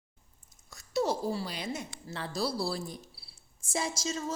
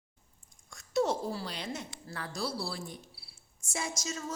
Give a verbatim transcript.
Хто у мене на долоні? Ця червона